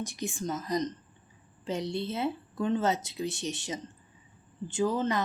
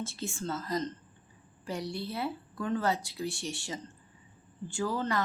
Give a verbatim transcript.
ਪੰਜ ਕਿਸਮਾਂ ਹਨ। ਪਹਿਲੀ ਹੈ ਗੁਣਵਾਚਕ ਵਿਸ਼ੇਸ਼ਣ। ਜੋ ਨਾਮ